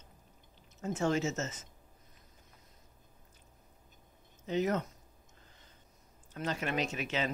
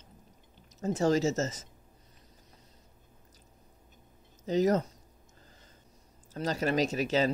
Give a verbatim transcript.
until we did this. There you go. I'm not going to make it again.